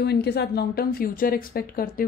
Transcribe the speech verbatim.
इनके साथ long term future expect करते